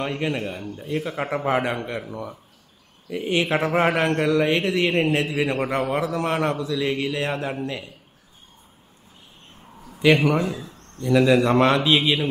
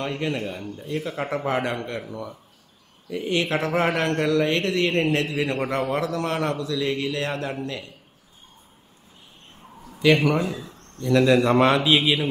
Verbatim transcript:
ඉගෙන ගන්න. ඒක කටපාඩම් කරනවා. ඒ කටපාඩම් කරලා ඒක තේරෙන්නේ නැති වෙනකොට වර්තමාන අකුසලයේ කියලා එයා දන්නේ නැහැ. තේරුණාද? එහෙනම් දැන් සමාධිය කියන